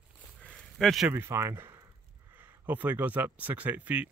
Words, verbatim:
It should be fine. Hopefully it goes up six, eight feet.